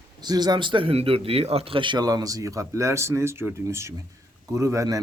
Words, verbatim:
Zirzəmisi də hündür deyil. Artıq əşyalarınızı yığa bilərsiniz. Gördüyünüz kimi quru və nəmli.